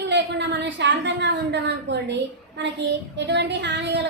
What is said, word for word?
లేకుండా మనం శాంతంగా ఉంటాం అనుకోండి, మనకి ఎటువంటి హాని